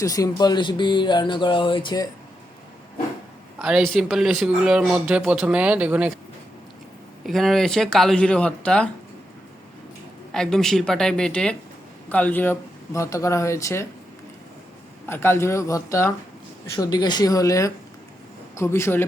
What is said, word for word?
একটু simple recipe রান্না করা হয়েছে। আর এই সিম্পল রেসিপিগুলোর মধ্যে প্রথমে দেখুন এখানে রয়েছে কালো জিরে ভর্তা, একদম শিলপাটায় বেটে কালো জিরে ভর্তা করা হয়েছে। আর কালো জিরে ভর্তা সর্দি কাশি হলে খুবই শরীরে